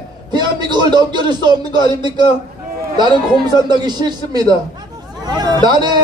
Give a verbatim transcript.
대한민국을 넘겨줄 수 없는 거 아닙니까? 나는 공산당이 싫습니다. 나는